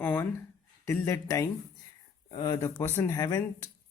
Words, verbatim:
on till that time uh, the person haven't